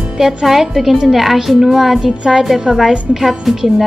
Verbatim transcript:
Derzeit beginnt in der Arche Noah die Zeit der verwaisten Katzenkinder.